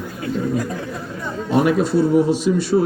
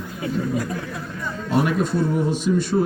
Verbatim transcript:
অনেকে পূর্ব পশ্চিম